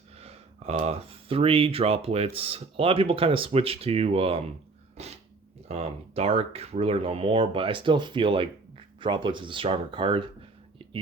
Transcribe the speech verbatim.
Uh, three droplets. A lot of people kind of switch to um, um, dark, Ruler No More, but I still feel like droplets is a stronger card.